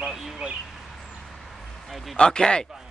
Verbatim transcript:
About you, like, I do. Okay.